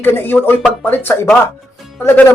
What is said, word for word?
ka na iyon o ipagpalit sa iba. Talaga